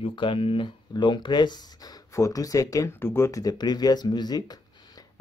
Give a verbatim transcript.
You can long press for two seconds to go to the previous music.